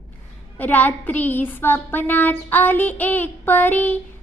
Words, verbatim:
रात्री स्वप्नात आली एक परी,